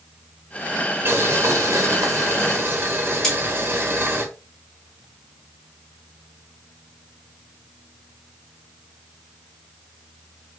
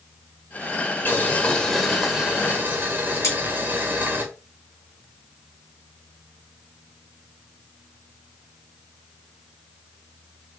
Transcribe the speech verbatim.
(no speech)